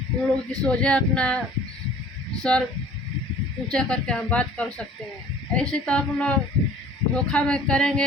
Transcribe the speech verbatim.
उन लोगों की सोझे अपना सर ऊंचा करके हम बात कर सकते हैं। ऐसे तो आप लोग धोखा में करेंगे